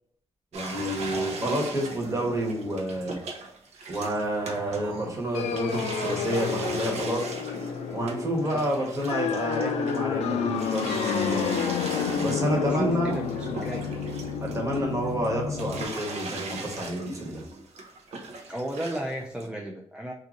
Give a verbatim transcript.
يعني خلاص كسبوا الدوري و وبرشلونه توجه في الثلاثيه المحليه خلاص، وهنشوف بقى برشلونه هيبقى يعمل مع بس انا اتمنى اتمنى ان هو يقسو عليه زي ما قسى عليه الموسم ده. هو ده اللي هيحصل غالبا. انا